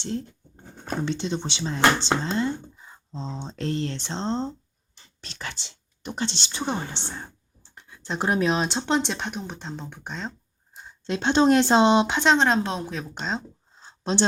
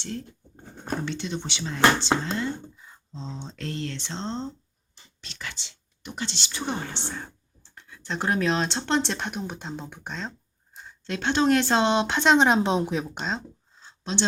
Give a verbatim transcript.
밑에도 보시면 알겠지만 어, A에서 B까지 똑같이 십 초가 걸렸어요. 자, 그러면 첫 번째 파동부터 한번 볼까요? 자, 이 파동에서 파장을 한번 구해볼까요? 먼저